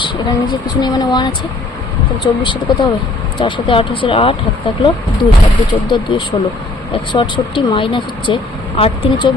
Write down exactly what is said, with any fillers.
এখানে নিচে কিছু নেই মানে ওয়ান আছে, তাহলে চব্বিশ সাথে কত হবে, চার সাথে আঠাশের আট, হাতে থাকলো দুই, সাত দুই চোদ্দো, দুই ষোলো, একশো আটষট্টি মাইনাস হচ্ছে আট তিনে চব্বিশ।